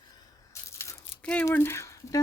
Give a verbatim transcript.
Okay, we're done.